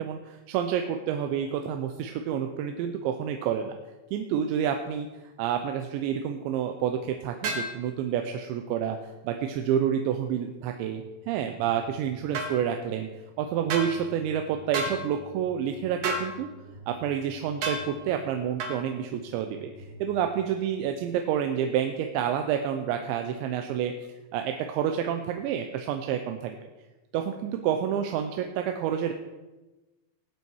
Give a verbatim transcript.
যেমন সঞ্চয় করতে হবে এই কথা মস্তিষ্ককে অনুপ্রাণিত কিন্তু কখনোই করে না। কিন্তু যদি আপনি আ আপনার কাছে যদি এরকম কোনো পদক্ষেপ থাকে যে নতুন ব্যবসা শুরু করা বা কিছু জরুরি তহবিল থাকে, হ্যাঁ? বা কিছু ইন্সুরেন্স করে রাখলেন অথবা ভবিষ্যতে নিরাপত্তা এসব লক্ষ্য লিখে রাখলে কিন্তু আপনার এই যে সঞ্চয় করতে আপনার মনকে অনেক বেশি উৎসাহ দিবে। এবং আপনি যদি অ্যা চিন্তা করেন যে ব্যাংকে একটা আলাদা অ্যাকাউন্ট রাখা যেখানে আসলে আ একটা খরচ অ্যাকাউন্ট থাকবে, একটা সঞ্চয় অ্যাকাউন্ট থাকবে। তখন কিন্তু কখনো সঞ্চয়ের টাকা খরচের